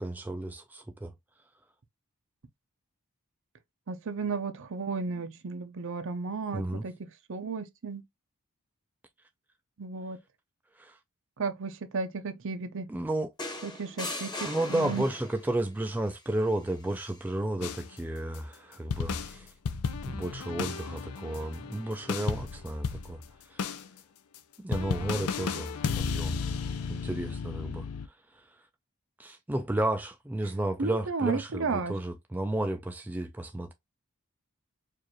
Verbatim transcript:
Конечно, в лесу супер. Особенно вот хвойный очень люблю аромат вот Мгм. этих сосен. Вот. Как вы считаете, какие виды Ну, путешествий ну да, эффективнее? больше, которые сближают с природой, больше природы такие, как бы, больше отдыха такого, больше релакс, наверное, такой. Не, ну горы тоже объем. Интересно, как бы. Ну, пляж, не знаю, Ну пляж, да, и пляж, как бы пляж. тоже на море посидеть, посмотреть.